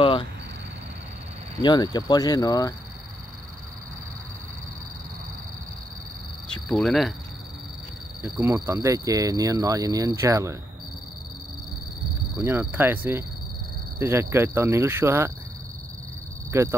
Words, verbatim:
nhớ là cho bao giờ nó chụp bù lên nè cũng một tấn đây chơi niên nó như niên trà rồi cũng như là thay xí bây giờ cây tàu níu xưa ha cây tàu